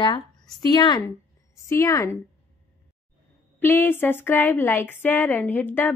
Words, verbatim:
Sian, Sian. Please subscribe, like, share and hit the